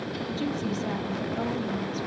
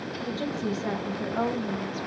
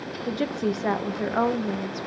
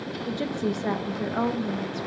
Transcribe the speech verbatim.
The gypsy sat with her own hands